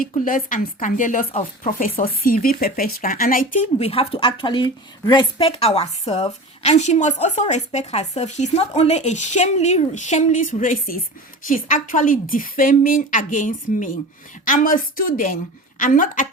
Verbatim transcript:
Ridiculous and scandalous of Professor Sylvie Pepeshkan, and I think we have to actually respect ourselves, and she must also respect herself. She's not only a shameless, shameless racist, she's actually defaming against me. I'm a student. I'm not